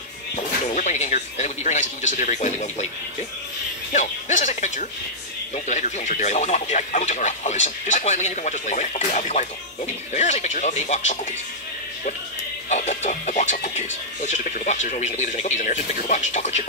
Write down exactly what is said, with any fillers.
So we're playing a game here, and it would be very nice if you would just sit there very quietly while we play. Okay? Now, this is a picture. Don't uh, have your feelings hurt there. Oh, no, okay. I, I will just, right. I'll listen. Just sit quietly and you can watch us play, okay, right? Okay, I'll be quiet though. Okay. Now, here's a picture of a box. Of cookies. What? Uh, that, uh, a box of cookies. Well, it's just a picture of a box. There's no reason to believe there's any cookies in there. It's just a picture of a box. Chocolate chip.